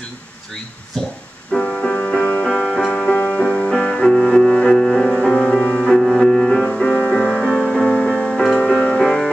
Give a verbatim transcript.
two, three, four.